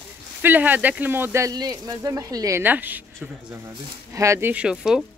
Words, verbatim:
في هذاك الموديل اللي مازال ما حليناهش. شوفي الحزام هذه هذه شوفوا